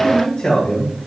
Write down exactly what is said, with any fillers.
Tell him